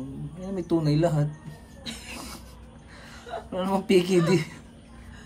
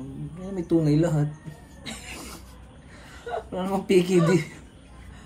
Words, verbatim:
Eh, may tunay lahat. Wala namang P K D.